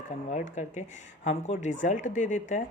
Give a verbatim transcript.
convert करके हमको result दे देता है